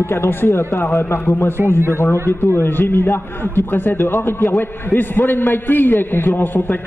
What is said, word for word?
Cadencé par Margot Moisson juste devant Languetto Gemina qui précède Henri Pirouette et Small and Mighty, les concurrents sont